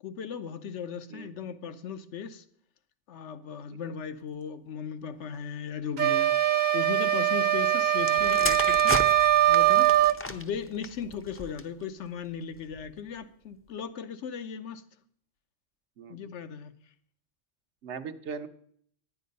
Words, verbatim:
कूपे लो बहुत ही ज़बरदस्त है, एकदम पर्सनल स्पेस। आप हस्बैंड वाइफ हो, मम्मी पापा हैं या जो भी है, उसमें जो पर्सनल स्पेस है, सेफ्टी है, वे निश्चिंत होकर सो जाते हैं, कोई सामान नहीं लेके जाए, क्योंकि आप लॉक करके सो जाइए, मस्त। ये फायदा है। मैं भी जो है